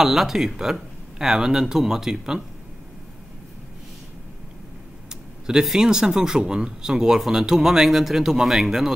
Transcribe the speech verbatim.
alla typer, även den tomma typen. Så det finns en funktion som går från den tomma mängden till den tomma mängden.